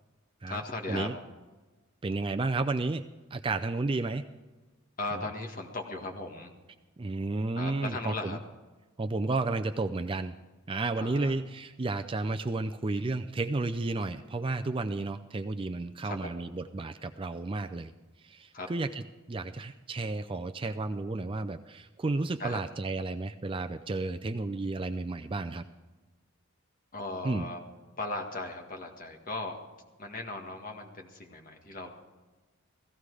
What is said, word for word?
ครับ สวัสดีครับ วันนี้เป็นยังไงบ้างครับวันนี้อากาศทางนู้นดีไหมเอ่อตอนนี้ฝนตกอยู่ครับผมอืครับมแล้วทางของผมนู้นล่ะครับของผมก็กำลังจะตกเหมือนกันอาวันนี้เลยอาอยากจะมาชวนคุยเรื่องเทคโนโลยีหน่อยเพราะว่าทุกวันนี้เนาะเทคโนโลยีมันคเข้ามารับผมมีบทบาทกับเรามากเลยครับคืออยากจะอยากจะแชร์ขอแชร์ความรู้หน่อยว่าแบบคุณรู้สึกประหลาดใจได้เลยอะไรไหมเวลาแบบเจอเทคโนโลยีอะไรใหม่ๆบ้างครับเอ่อืมอประหลาดใจครับประหลาดใจก็มันแน่นอนเนาะว่ามันเป็นสิ่งใหม่ๆที่เรา